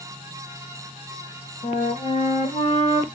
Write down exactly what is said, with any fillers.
(no speech)